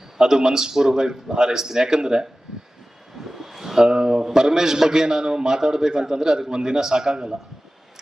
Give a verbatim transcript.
ಅದು ಮನಸ್ಪೂರ್ವಕವಾಗಿ ಹಾರೈಸ್ತೀನಿ. ಯಾಕಂದ್ರೆ ಪರಮೇಶ್ ಬಗ್ಗೆ ನಾನು ಮಾತಾಡ್ಬೇಕಂತಂದ್ರೆ ಅದಕ್ಕೆ ಒಂದಿನ ಸಾಕಾಗಲ್ಲ.